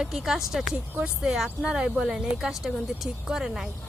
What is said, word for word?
কি কাজটা ঠিক করছে আপনারাই বলেন, এই কাজটা কিন্তু ঠিক করে নাই।